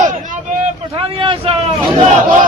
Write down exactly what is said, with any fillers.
जनाब पठानिया साहब